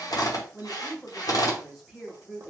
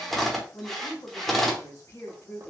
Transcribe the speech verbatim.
When the input response is peer-proven